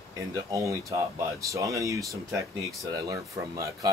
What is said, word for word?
and to only top buds. So I'm going to use some techniques that I learned from uh, Kyle